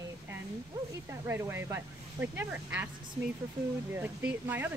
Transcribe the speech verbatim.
and we'll eat that right away, but like never asks me for food. Yeah. Like the, my other